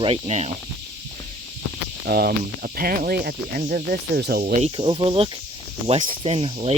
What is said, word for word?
right now. Um, apparently, at the end of this, there's a lake overlook, Weston Lake.